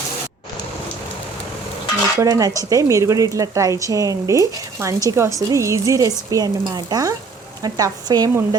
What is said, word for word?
మీకు కూడా నచ్చితే మీరు కూడా ఇట్లా ట్రై చేయండి, మంచిగా వస్తుంది. ఈజీ రెసిపీ అన్నమాట, టఫ్ ఏమి ఉండదు.